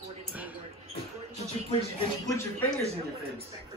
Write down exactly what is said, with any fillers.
Could you put your, did you put your fingers in your face?